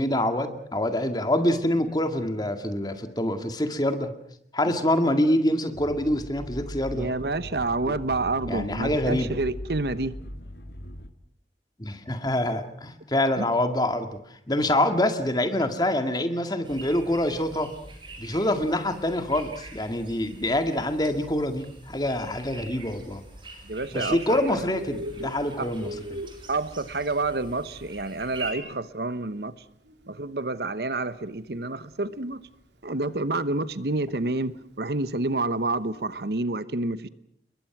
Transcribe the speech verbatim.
ايه ده؟ عواد عواد قلبي عواد بيستلم الكرة في ال في ال في الطب... في السكس ياردة. حارس مرمى ليه ايد يمسك الكرة بايده ويستلمها في سكس ياردة؟ يا باشا عواد باع ارضه، يعني حاجة غريبة. غير الكلمة دي. فعلا عواد باع ارضه. ده مش عواد بس، ده اللعيبة نفسها. يعني اللعيب مثلا يكون جاي له كرة يشوطها، بيشوطها في الناحية التانية خالص. يعني دي دي يا جدعان، ده دي كورة؟ دي حاجة حاجة غريبة والله. يا باشا بس الكورة المصرية كده، ده حال الكورة المصرية. ابسط حاجة بعد الماتش، يعني انا لعيب خسران من الماتش، المفروض ببقى زعلان على فرقتي ان انا خسرت الماتش. ده بعد الماتش الدنيا تمام ورايحين يسلموا على بعض وفرحانين واكن مفيش